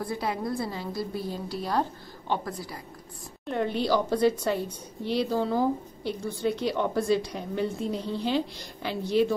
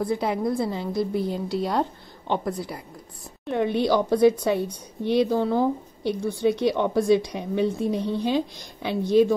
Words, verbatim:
opposite angles and angle B and D are opposite angles. Similarly, opposite sides, ये दोनों एक दूसरे के opposite हैं, मिलती नहीं हैं, and ये